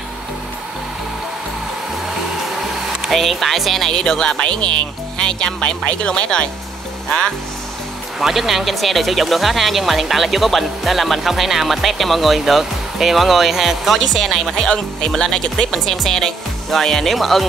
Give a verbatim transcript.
Thì hiện tại xe này đi được là bảy nghìn hai trăm bảy mươi bảy ki lô mét rồi. Đó. Mọi chức năng trên xe đều sử dụng được hết ha, nhưng mà hiện tại là chưa có bình nên là mình không thể nào mà test cho mọi người được. Thì mọi người có chiếc xe này mà thấy ưng thì mình lên đây trực tiếp mình xem xe đi. Rồi nếu mà ưng